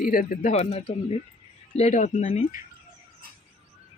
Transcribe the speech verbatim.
తీరేద్దాం అన్నట్టుంది లేట్ అవుతుందని.